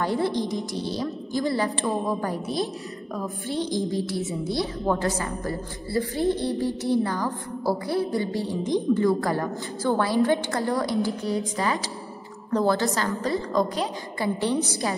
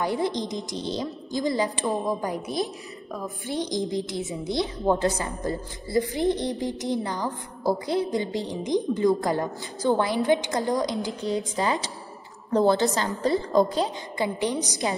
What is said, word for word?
by the E D T A, you will left over by the uh, free E B Ts in the water sample. So the free E B T now, okay, will be in the blue color. So wine red color indicates that the water sample, okay, contains calcium.